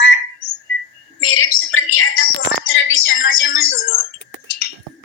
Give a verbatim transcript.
mirip seperti atap rumah tradisional zaman dulu.